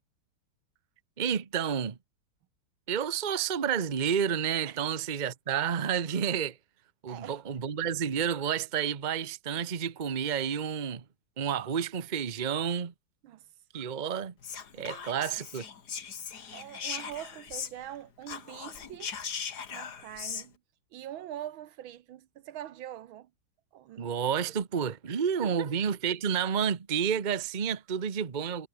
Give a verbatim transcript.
Então, eu sou, sou brasileiro, né? Então você já sabe, o, bo- o bom brasileiro gosta aí bastante de comer aí um, um arroz com feijão, Nossa. que ó, é Sometimes the clássico. things you see in the É um arroz com shadows feijão, um are more than bife, just uma shadows. carne e um ovo frito. Você gosta de ovo? Gosto, pô. Ih, um ovinho feito na manteiga, assim, é tudo de bom.